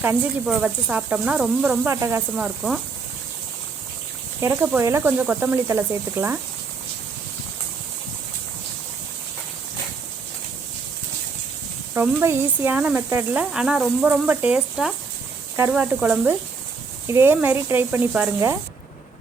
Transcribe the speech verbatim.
கஞ்சிக்கு போ வச்சு சாப்பிட்டோம்னா ரொம்ப ரொம்ப அட்டகாசமாக இருக்கும். இறக்க போயில கொஞ்சம் கொத்தமல்லி தழை சேர்த்துக்கலாம். ரொம்ப ஈஸியான மெத்தடில் ஆனால் ரொம்ப ரொம்ப டேஸ்ட்டாக கருவாட்டு குழம்பு இதே மாதிரி ட்ரை பண்ணி பாருங்கள்.